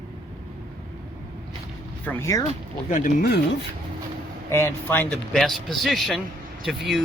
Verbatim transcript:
From here, we're going to move and find the best position to view